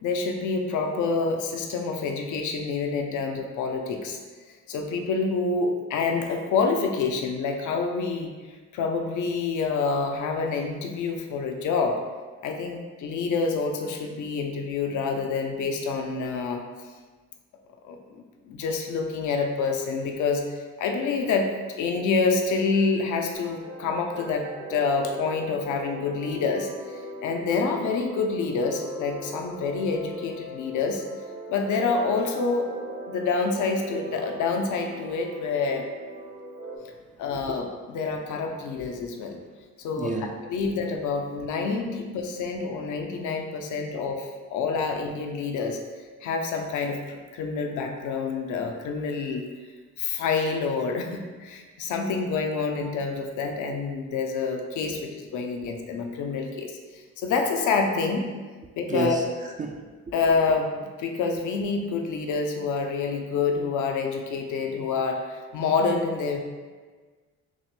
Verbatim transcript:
There should be a proper system of education even in terms of politics. So people who and a qualification, like how we probably uh, have an interview for a job. I think leaders also should be interviewed rather than based on uh, just looking at a person, because I believe that India still has to come up to that uh, point of having good leaders. And there are very good leaders, like some very educated leaders, but there are also the downsides to the downside to it where uh, there are corrupt leaders as well. So Yeah. I believe that about ninety percent or ninety-nine percent of all our Indian leaders have some kind of criminal background, uh, criminal file, or something going on in terms of that, and there's a case which is going against them, a criminal case. So that's a sad thing, because Yes. uh, because we need good leaders who are really good, who are educated, who are modern in their